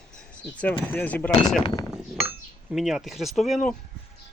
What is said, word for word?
Це я зібрався міняти хрестовину.